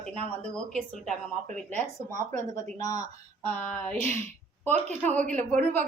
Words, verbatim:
பார்த்தீங்கன்னா வந்து ஓகே சொல்லிட்டாங்க மாப்பிள்ளை வீட்டில். ஸோ மாப்பிள்ளை வந்து பார்த்திங்கன்னா ஓகே நான் ஓகே இல்லை பொண்ணு பார்க்க